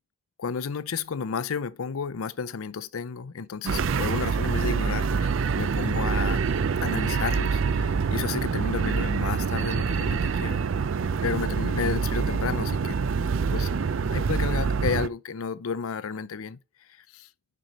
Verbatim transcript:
Cuando es de noche es cuando más serio me pongo y más pensamientos tengo. Entonces, por alguna razón, en vez de ignorarlos, me pongo a analizarlos. Y eso hace que termine durmiendo más tarde de lo que realmente quiero. Pero me, term- me despierto temprano, así que, pues, ahí puede que haga- que haya algo que no duerma realmente bien.